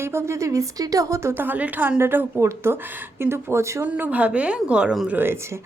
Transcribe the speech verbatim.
এইভাবে যদি বৃষ্টিটা হতো তাহলে ঠান্ডাটাও পড়তো, কিন্তু প্রচণ্ডভাবে গরম রয়েছে।